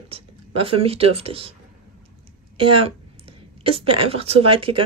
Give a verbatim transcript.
war für mich dürftig. Er ist mir einfach zu weit gegangen.